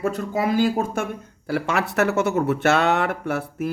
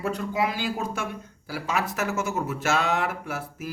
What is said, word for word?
বছর কম নিয়ে করতে হবে। তাহলে পাঁচ তাহলে কত করব, চার প্লাস তিন